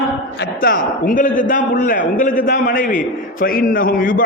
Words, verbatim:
அத்தான், உங்களுக்கு தான் புள்ள, உங்களுக்கு தான் மனைவி. ஃபஇன்னஹும் யுப